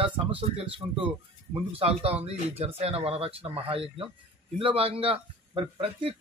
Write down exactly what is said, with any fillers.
సమస్యలు తెలుసుకుంటూ ముందుకు సాగుతూ ఉంది ఈ జనసేన వనరక్షణ మహాయజ్ఞం. ఇందులో భాగంగా మరి ప్రతి